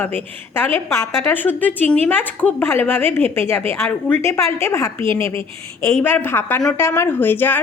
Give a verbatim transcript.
হবে, তাহলে পাতাটা শুদ্ধ চিংড়ি মাছ খুব ভালোভাবে ভেপে যাবে। আর উল্টে পাল্টে ভাপিয়ে নেবে। এইবার ভাপানোটা আমার হয়ে যাওয়ার